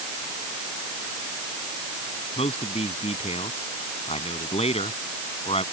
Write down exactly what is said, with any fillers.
Most of these details I noted later, or I